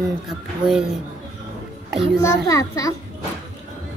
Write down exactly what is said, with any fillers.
nggak boleh ayuda. Papa.